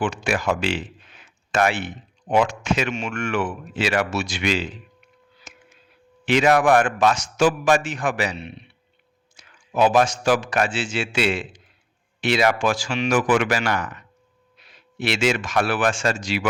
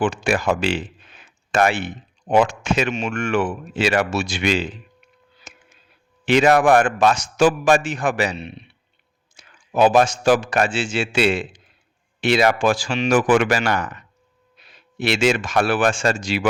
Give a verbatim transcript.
করতে হবে, তাই অর্থের মূল্য এরা বুঝবে। এরা আবার বাস্তববাদী হবেন। অবাস্তব কাজে যেতে এরা পছন্দ করবে না। এদের ভালোবাসার জীবন